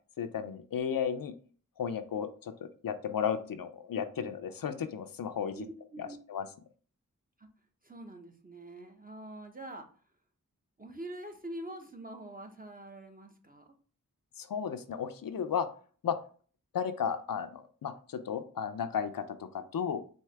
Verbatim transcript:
するために エーアイ に翻訳をちょっとやってもらうっていうのをやってるので、そういう時もスマホをいじったりはしてますね。あ、そうなんですね。ああ、じゃあ、お昼休みもスマホは触られますか？そうですね、お昼は、まあ、誰か、あの、まあ、ちょっと、あ、仲いい方とかと、